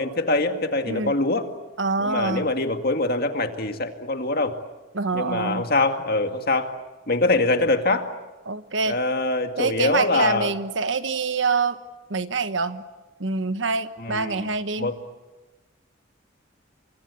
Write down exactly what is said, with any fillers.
Bên phía Tây á, phía Tây thì nó có Ừm. lúa, nhưng mà nếu Ờ. mà đi vào cuối mùa tam giác mạch thì sẽ không có lúa đâu. Ờ, Nhưng mà ờ. không sao, ừ, không sao, mình có thể để dành cho đợt khác. Ok. Ờ, chủ Thế kế yếu hoạch là là mình sẽ đi ờ, mấy ngày nhở? Ừm, hai, ba ngày ừm, hai đêm. một